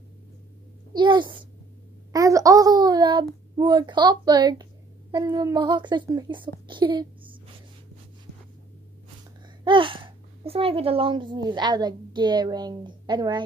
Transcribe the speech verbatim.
Yes! As all of them were covered and the marks that made some kids. Ugh, this might be the longest we've ever given. Anyway.